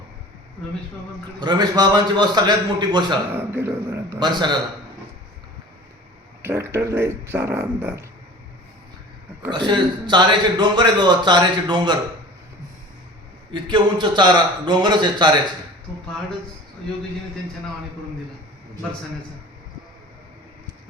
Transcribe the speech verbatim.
रमेश बाबांची बस सगळ्यात मोठी गोशाळा गेलो बरसाण्याला. ट्रॅक्टरला चारा आमदार असे चाऱ्याचे डोंगर आहेत बाबा, चाऱ्याचे डोंगर इतके उंच चारा डोंगरच आहेत चाऱ्याचे. तो पहाडच योगीजीने त्यांच्या नावाने करून दिला बरसाण्याचा.